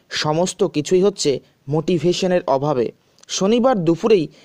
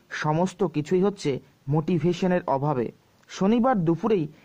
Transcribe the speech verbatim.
সমস্ত কিছুই হচ্ছে মোটিভেশনের অভাবে। শনিবার দুপুরেই